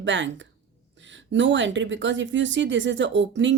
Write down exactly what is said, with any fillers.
bank. No entry, because if you see, this is the opening